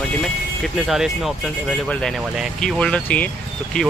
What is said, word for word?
में कितने सारे इसमें ऑप्शन अवेलेबल रहने वाले हैं। की होल्डर चाहिए तो की